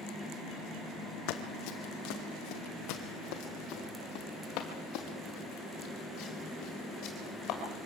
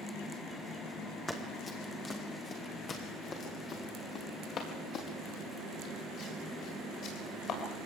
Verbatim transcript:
(no speech)